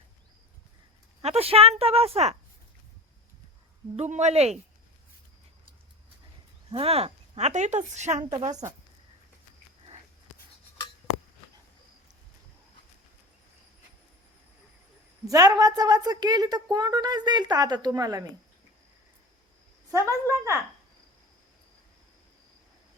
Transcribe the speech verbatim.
आता शांत बसा डुम्मले. हा आता इथंच शांत बसा. जर वाचा वाचा केली तर कोंडूनच देईल तर आता तुम्हाला मी. समजलं का?